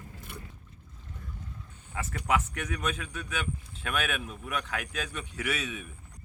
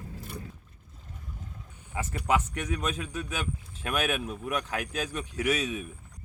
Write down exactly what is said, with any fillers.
আজকে পাঁচ কেজি মহিষের দুধ দিয়ে সেমাই রান্না পুরা খাইতে আজকে ক্ষীর হয়ে যাবে।